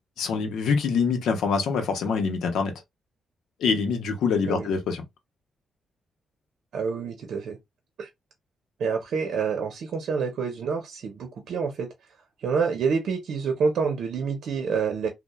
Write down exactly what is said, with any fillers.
Ils sont lib vu qu'ils limitent l'information, bah, forcément ils limitent internet et ils limitent du coup la Ah liberté oui. d'expression. Ah oui, oui, tout à fait. Mais après, heu, en ce qui concerne la Corée du Nord, c'est beaucoup pire en fait. Il y en a il y a des pays qui se contentent de limiter, heu, les